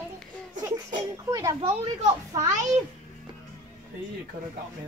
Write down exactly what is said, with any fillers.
sixteen quid, I've only got five. You could have got me